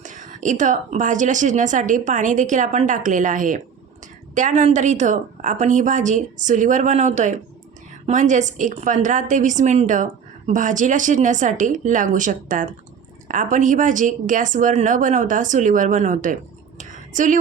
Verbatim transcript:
इथं भाजीला शिजण्यासाठी पाणी देखील आपण टाकलेलं आहे। त्यानंतर इथं आपण ही भाजी चुलीवर बनवतोय, म्हणजेच एक पंधरा ते वीस मिनटं भाजीला शिजण्यासाठी लागू शकतात। आपण ही भाजी गॅसवर न बनवता चुलीवर बनवतोय। चुली